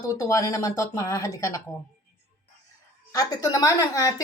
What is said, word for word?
Tutuwa na naman to at mahahalikan ako. At ito naman ang ating